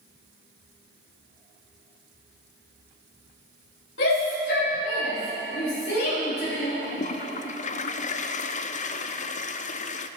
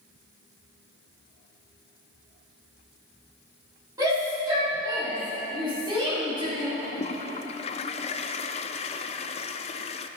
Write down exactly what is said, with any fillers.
Mister Amos, you seem to be...